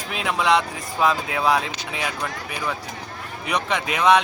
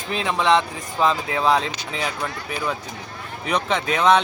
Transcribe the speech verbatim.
లక్ష్మీ నమ్మలాద్రి స్వామి దేవాలయం అనేటువంటి పేరు వచ్చింది. ఈ యొక్క దేవాలయం